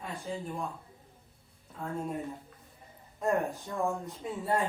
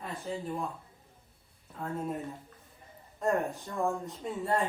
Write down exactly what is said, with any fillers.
Her şey dua. Aynen öyle. Evet şu an bismillah.